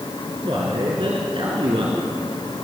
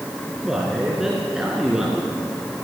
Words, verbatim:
Wah, itu nyali banget.